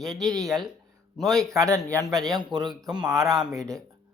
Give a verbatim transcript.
எதிரிகள், நோய், கடன் என்பதையும் குறிக்கும் ஆறாம் வீடு.